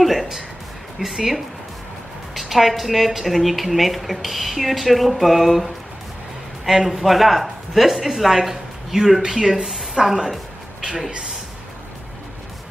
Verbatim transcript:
pull it, you see, to tighten it, and then you can make a cute little bow, and voila, this is like European summer dress.